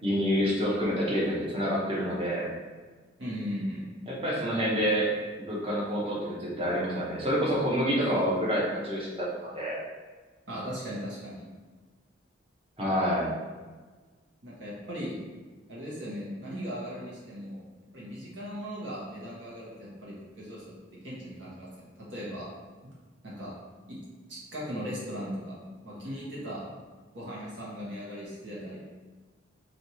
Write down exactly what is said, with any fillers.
輸入輸出を含めた経済と繋がってるので、やっぱりその辺で物価の高騰っていうのは絶対ありますよね。それこそ小麦とかはウクライナが中心だったので。あ、確かに確かに。はい。なんかやっぱり、あれですよね、何が上がるにしても、やっぱり身近なものが値段が上がると、やっぱり物価上昇って顕著に感じますよね。例えば、なんか、い近くのレストランとか、まあ、気に入ってたご飯屋さんが値上がりしてたり